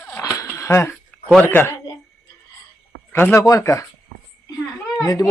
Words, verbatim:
हा कोरका कसला कोरका नीट